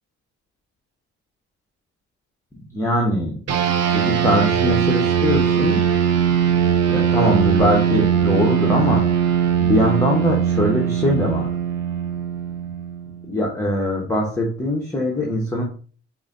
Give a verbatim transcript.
Yani bir karşı mesele istiyorsun. Ya tamam, bu belki doğrudur ama bir yandan da şöyle bir şey de var. Ya, e, bahsettiğim şeyde insanın